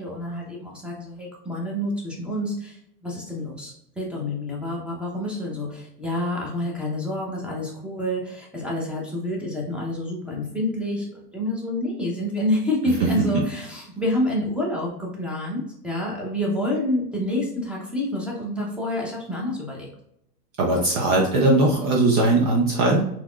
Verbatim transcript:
Und dann halt eben auch sagen so: „Hey, guck mal, ne, nur zwischen uns, was ist denn los? Red doch mit mir. Wa wa warum bist du denn so?“ „Ja, ach, mach dir keine Sorgen, ist alles cool, ist alles halb so wild, ihr seid nur alle so super empfindlich.“ Und ich denke mir so: „Ne, sind wir nicht.“ Also, wir haben einen Urlaub geplant, ja? Wir wollen den nächsten Tag fliegen. Du sagst uns 'n Tag vorher: „Ich habe es mir anders überlegt.“ Aber zahlt er dann noch, also seinen Anteil?